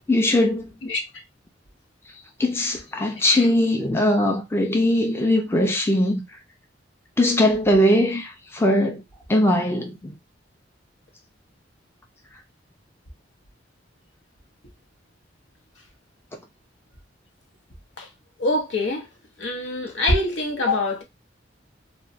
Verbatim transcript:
You should. It's actually uh, pretty refreshing to step away for a while. Okay, mm, I will think about